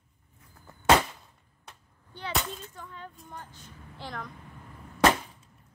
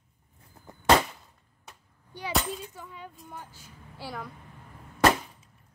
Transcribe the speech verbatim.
Yeah, T Vs don't have much in them.